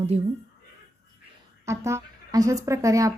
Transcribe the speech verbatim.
देऊ. आता अशाच प्रकारे आपण